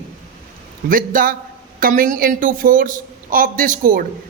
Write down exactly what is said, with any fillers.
With the coming into force of this code,